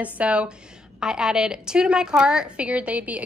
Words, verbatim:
So I added two to my cart, figured they'd be a